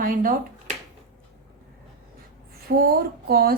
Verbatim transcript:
find out four cos